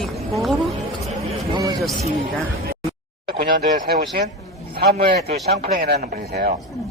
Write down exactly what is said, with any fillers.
있고 너무 좋습니다. 구 년도에 세우신 사무엘 드 샹프랭이라는 분이세요.